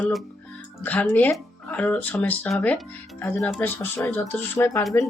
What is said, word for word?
ঘাড় নিয়ে আরও সমস্যা হবে। তার জন্য আপনারা সবসময় যতটুকু সময় পারবেন